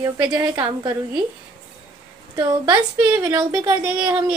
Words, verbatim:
पे जो है काम करूँगी। तो बस फिर व्लॉग भी कर देंगे हम।